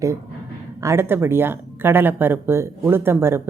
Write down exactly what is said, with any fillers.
அடுத்தபடியாக கடலைப்பருப்பு, உளுத்தம்பருப்பு,